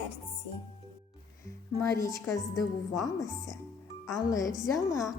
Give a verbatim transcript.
серці. Марічка здивувалася, але взяла